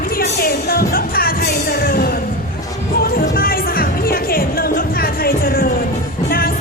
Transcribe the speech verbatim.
วิทยาเขตเริงนกทาไทยเจริญผู้ถือป้ายสหวิทยาเขตเริงนกทาไทยเจริญ